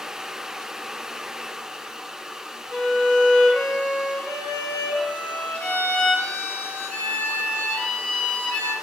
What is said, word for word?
(no speech)